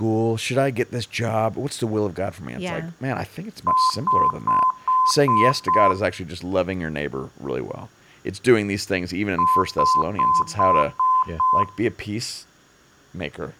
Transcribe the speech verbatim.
school? Should I get this job? What's the will of God for me? It's yeah. like, man, I think it's much simpler than that. Saying yes to God is actually just loving your neighbor really well. It's doing these things even in First Thessalonians. It's how to yeah. like be a peacemaker